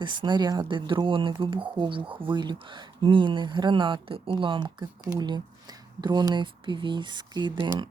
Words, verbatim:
снаряди, дрони, вибухову хвилю, міни, гранати, уламки, кулі, дрони еф пі ві, скиди,